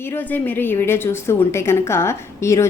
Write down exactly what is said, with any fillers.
ఈరోజే మీరు ఈ వీడియో చూస్తూ ఉంటే కనుక ఈరోజు